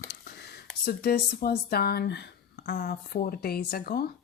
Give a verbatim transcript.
So this was done uh, four days ago.